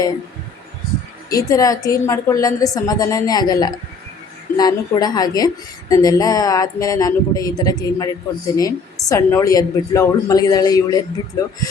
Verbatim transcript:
ಈ ಥರ ಕ್ಲೀನ್ ಮಾಡ್ಕೊಳ್ಳ ಅಂದರೆ ಸಮಾಧಾನವೇ ಆಗೋಲ್ಲ. ನಾನು ಕೂಡ ಹಾಗೆ ನಂದೆಲ್ಲ ಆದಮೇಲೆ ನಾನು ಕೂಡ ಈ ಥರ ಕ್ಲೀನ್ ಮಾಡಿ ಇಟ್ಕೊಡ್ತೀನಿ. ಸಣ್ಣವಳು ಎದ್ಬಿಟ್ಲು, ಅವಳು ಮಲಗಿದಾಳೆ, ಇವಳು ಎದ್ಬಿಟ್ಲು.